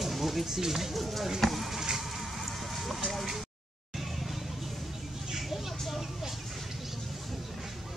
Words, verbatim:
Bộ ích xê